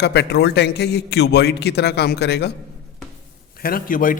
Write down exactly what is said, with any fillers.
का petrol tank है, ये क्यूबॉइड की तरह काम करेगा, है ना, क्यूबॉइड